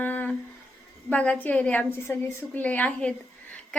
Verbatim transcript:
बघा चेहरे आमचे सगळे सुकले आहेत.